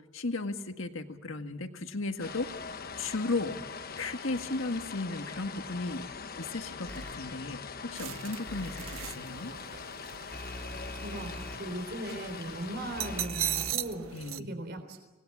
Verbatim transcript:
신경을 쓰게 되고 그러는데 그중에서도 주로 크게 신경이 쓰이는 그런 부분이 있으실 것 같은데 혹시 어떤 부분에서 그러세요? 제가 그 요즘에 뭐 연말이어 가지고 네. 이게 뭐 약속